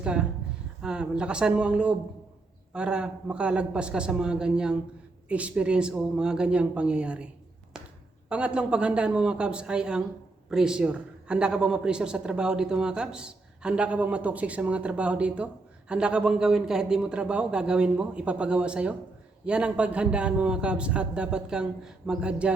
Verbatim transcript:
ka, uh, lakasan mo ang loob para makalagpas ka sa mga ganyang experience o mga ganyang pangyayari. Pangatlong paghandaan mo mga Cubs ay ang pressure. Handa ka bang ma-pressure sa trabaho dito mga Cubs? Handa ka bang matoxic sa mga trabaho dito? Handa ka bang gawin kahit di mo trabaho, gagawin mo, ipapagawa sa'yo? Yan ang paghandaan mo mga Cubs at dapat kang mag-adjust